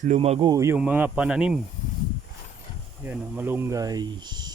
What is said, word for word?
lumago yung mga pananim. Yan, malunggay.